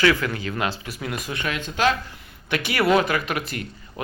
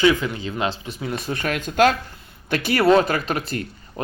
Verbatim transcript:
шифінги в нас плюс-мінус лишаються так. Такі от тракторці.